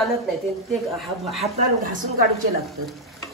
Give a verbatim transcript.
चालत नाही, ते हाताने घासून काढूचे लागतात.